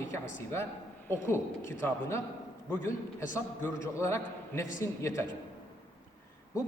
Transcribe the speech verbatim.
İki hasibe oku kitabını bugün hesap görücü olarak nefsin yeter. Bu